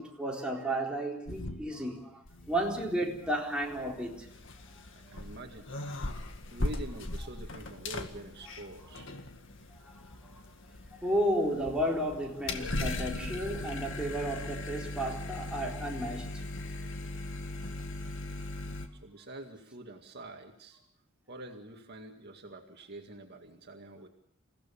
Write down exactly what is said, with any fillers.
It was surprisingly easy once you get the hang of it. I can imagine. Reading would be so different from what we've been exposed. Oh, the world of the French, the texture and the flavor of the fresh pasta are unmatched. So, besides the food and sights, what else did you find yourself appreciating about the Italian way?